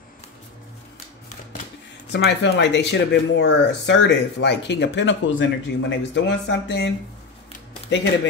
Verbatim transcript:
Somebody feeling like they should have been more assertive, like King of Pentacles energy when they was doing something. They could have